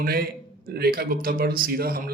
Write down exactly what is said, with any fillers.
उन्हें रेखा गुप्ता पर सीधा हमला